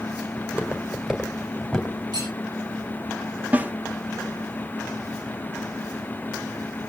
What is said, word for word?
(no speech)